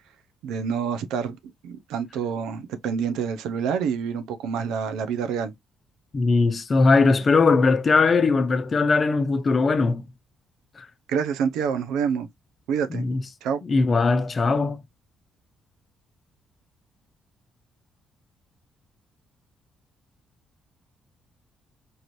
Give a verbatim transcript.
de no estar tanto dependiente del celular y vivir un poco más la, la vida real. Listo, Jairo. Espero volverte a ver y volverte a hablar en un futuro. Bueno, Gracias, Santiago, nos vemos. Cuídate. listo. Chao. Igual, chao.